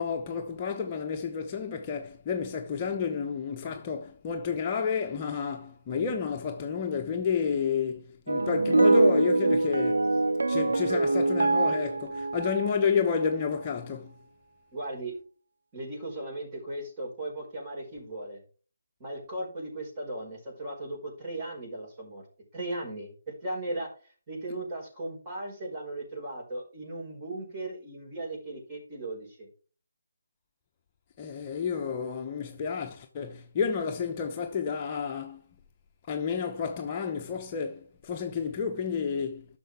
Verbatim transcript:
Sono preoccupato per la mia situazione perché lei mi sta accusando di un fatto molto grave, ma, ma io non ho fatto nulla, quindi in qualche modo io credo che ci, ci sarà stato un errore, ecco. Ad ogni modo io voglio il mio avvocato. Guardi, le dico solamente questo, poi può chiamare chi vuole, ma il corpo di questa donna è stato trovato dopo tre anni dalla sua morte, tre anni, per tre anni era ritenuta scomparsa e l'hanno ritrovato in un bunker in via dei Cherichetti dodici. Eh, io mi spiace, io non la sento infatti da almeno quattro anni, forse, forse anche di più, quindi